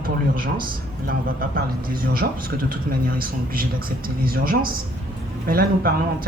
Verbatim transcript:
Pour l'urgence, là on ne va pas parler des urgences, parce que de toute manière ils sont obligés d'accepter les urgences. Mais là nous parlons en termes